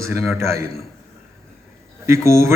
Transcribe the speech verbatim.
സിനിമയൊക്കെ ആയിരുന്നു. ഈ കോവിഡ്